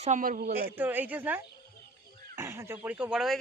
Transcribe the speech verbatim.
সম্বর ভূগোল তো এইচএস না, পরীক্ষা বড় হয়ে